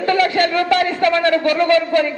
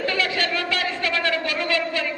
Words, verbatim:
రెండు లక్షల రూపాయలు ఇస్తామన్నారు గొర్రెలు కొనుక్కొని.